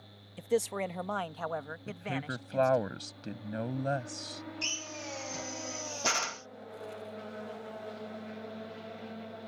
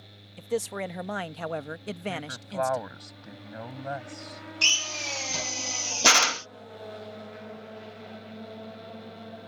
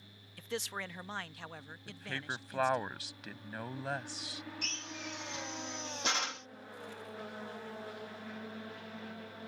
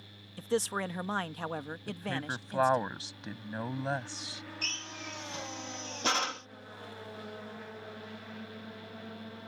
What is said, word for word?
If this were in her mind, however, it the vanished paper flowers instantly. Did no less.